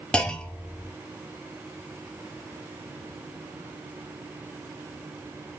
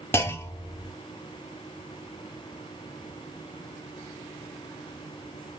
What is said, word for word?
(no speech)